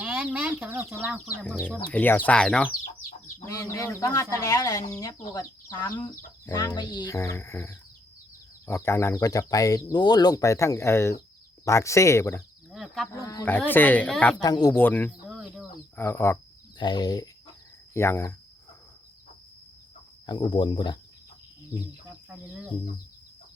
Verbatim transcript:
แม่นแม่นกับเราจะล่างคนละบุญชนไอเลี้ยวสายเนาะแม่นแม่นก็ฮอดตะแล้วเลยเนี่ยปู่ก็ถามทางไปอีกอ่าอ่าออกจากนั้นก็จะไปนู้นลงไปทั้งไอปากเซ่บ่นะกลับลงปากเซ่กลับทั้งอุบลเอาออกไออย่างอ่ะทั้งอุบลบ่นะกลับไปเรื่อย